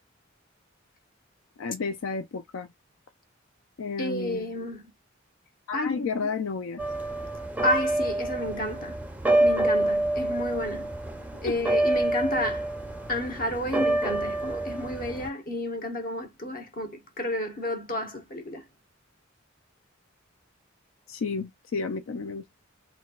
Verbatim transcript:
eh, de esa época. Eh, Eh, ay, Guerra de Novias. Ay, sí, esa me encanta. Me encanta, es muy buena. Eh, y me encanta Anne Hathaway, me encanta, es, como, es muy bella y me encanta cómo actúa. Es como que creo que veo todas sus películas. Sí, sí, a mí también me gusta.